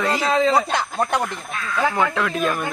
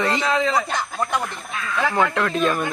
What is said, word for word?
മുട്ട പൊട്ടിക്കാൻ